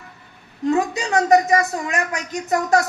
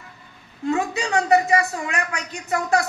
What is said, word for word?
मृत्यूनंतरच्या सोहळ्यापैकी चौथा